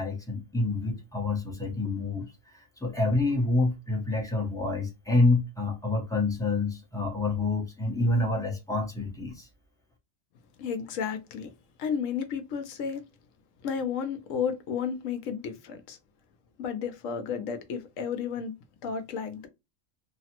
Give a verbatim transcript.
direction in which our society moves. So every vote reflects our voice and uh, our concerns, uh, our hopes, and even our responsibilities. Exactly. And many people say, my one vote won't make a difference. But they forget that if everyone thought like that,